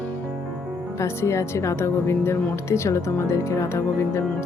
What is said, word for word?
পাশেই আছে রাধা গোবিন্দের মূর্তি। চলো তোমাদেরকে রাধা গোবিন্দের মূর্তি